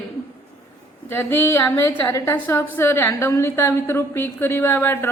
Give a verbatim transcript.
जदि आमे चारिटा सॉक्स रैंडमली ता भितरु पिक करिवा बा